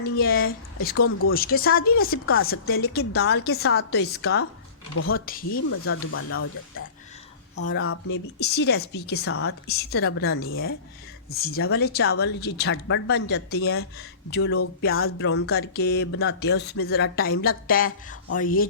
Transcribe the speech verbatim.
है। इसको हम गोश्त के साथ भी वैसे पका सकते हैं, लेकिन दाल के साथ तो इसका बहुत ही मज़ा दुबाला हो जाता है। और आपने भी इसी रेसिपी के साथ इसी तरह बनानी है। ज़ीरा वाले चावल ये झटपट बन जाते हैं। जो लोग प्याज ब्राउन करके बनाते हैं उसमें ज़रा टाइम लगता है, और ये